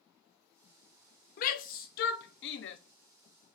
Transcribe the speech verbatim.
Mister Penis.